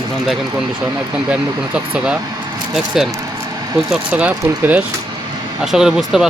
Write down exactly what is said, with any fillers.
এখন দেখেন কন্ডিশন একদম ব্র্যান্ড নিউ, কোনো চকচকা দেখছেন, ফুল চকচকা, ফুল ফ্রেশ। আশা করি বুঝতে পারছেন।